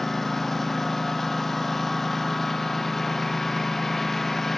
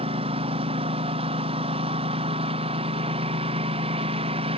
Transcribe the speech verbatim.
(no speech)